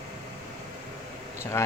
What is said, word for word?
Tsaka